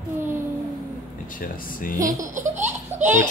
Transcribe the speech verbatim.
Hum. Meti assim.